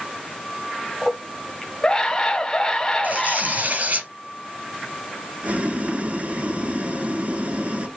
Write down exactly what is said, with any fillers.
(no speech)